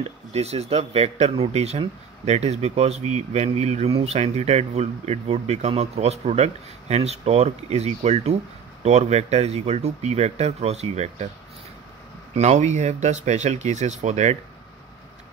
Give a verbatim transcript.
this is the vector notation. That is because we when we remove sin theta, it would it would become a cross product. Hence torque is equal to torque vector is equal to P vector cross E vector. Now we have the special cases for that.